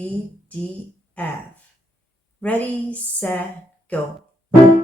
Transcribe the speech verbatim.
E, D, F. Ready, set, go.